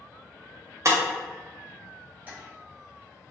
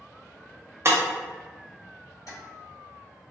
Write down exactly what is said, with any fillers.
(no speech)